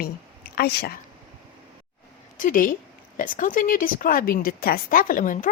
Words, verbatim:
me, Aisha. Today, let's continue describing the test development process.